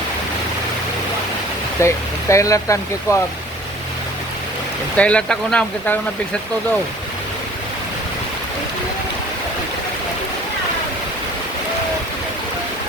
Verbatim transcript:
Hintay, hintay latan kay ko. Hintay latan ko na, kita na pigsat ko daw.